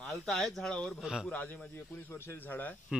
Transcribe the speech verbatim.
माल तर आहेत झाडावर भरपूर. आजी माझी एकोणीस वर्षाची झाड आहे.